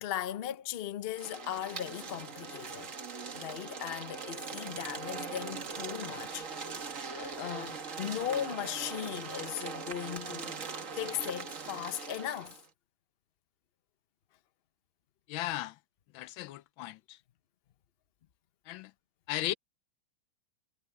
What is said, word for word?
Climate changes are very complicated, right? And if we damage them too much, um, no machine is going to fix it fast enough. Yeah, that's a good point. And I read